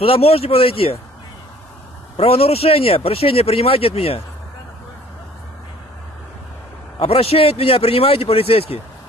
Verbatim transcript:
Туда можете подойти? Правонарушение. Обращение принимайте от меня. Обращение от меня принимайте, полицейский.